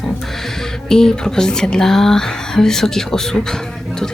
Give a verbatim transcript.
I propozycja dla wysokich osób. Tutaj